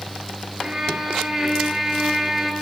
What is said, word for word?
(no speech)